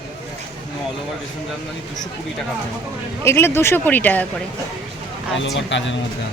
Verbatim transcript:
All over রেশম জামদানি দুশো কুড়ি টাকা। এগুলো দুশো কুড়ি টাকা করে। অল ওভার কাজের মধ্যে